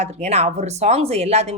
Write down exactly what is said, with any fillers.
பார்த்துருக்கேன். ஏன்னா அவர் சாங்ஸ் எல்லாத்தையும்